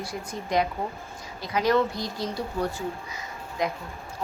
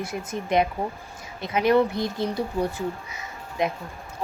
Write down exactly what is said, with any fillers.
এসেছি। দেখো এখানেও ভিড় কিন্তু প্রচুর। দেখো